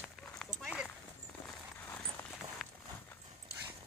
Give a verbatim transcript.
Go find it.